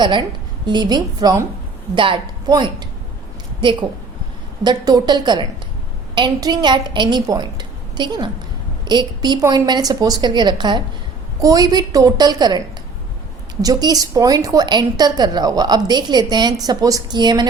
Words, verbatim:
Current leaving from that point. देखो the total current entering at any point, ठीक है ना, एक पी पॉइंट मैंने सपोज करके रखा है, कोई भी टोटल करंट जो कि इस पॉइंट को एंटर कर रहा होगा। अब देख लेते हैं, सपोज किए मैंने